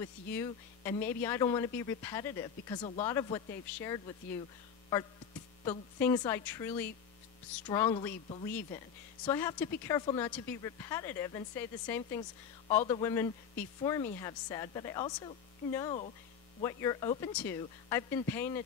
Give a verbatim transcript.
with you, and maybe I don't want to be repetitive, because a lot of what they've shared with you are the things I truly strongly believe in. So I have to be careful not to be repetitive and say the same things all the women before me have said, but I also know what you're open to. I've been paying